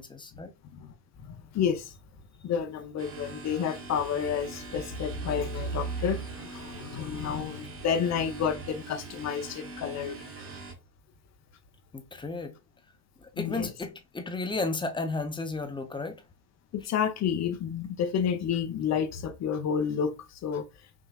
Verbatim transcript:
Yes, right? Yes, the number one. They have power as prescribed by my doctor. So now, then I got them customized and colored. Great. It means Yes, it it really ensa- enhances your look, right? exactly. It definitely lights up your whole look. So